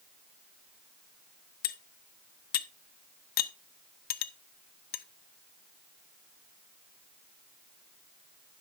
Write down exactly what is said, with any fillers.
(no speech)